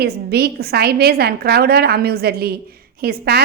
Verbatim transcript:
is big, sideways and crowded amusedly. His parents